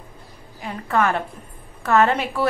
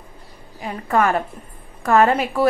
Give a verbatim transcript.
and కారం కారం ఎక్కువ